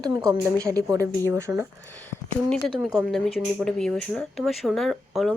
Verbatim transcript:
তুমি কম দামি শাড়ি পরে বিয়ে বসো না, চুন্নিতে তুমি কম দামি চুন্নি পরে বিয়ে বসো না, তোমার সোনার অলঙ্কার